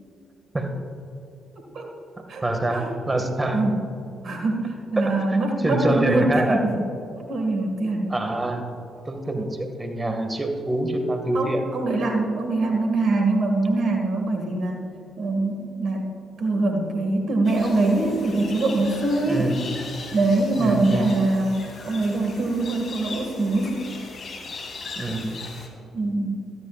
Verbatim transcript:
เราจะเราจะÀ, chuyên cho tiền người khác à? rất là nhiều tiền. À, tôi tưởng triệu về nhà, triệu phú, triệu làm từ thiện. Ông, ông đấy làm ông đấy làm ngân hàng, nhưng mà ngân hàng nó bởi vì là là thừa hưởng cái từ mẹ ông đấy thì cái chế độ luật sư ấy. Ừ. Đấy, nhưng mà ừ. là ông ấy đầu tư hơi thua lỗ xíu. Ừ.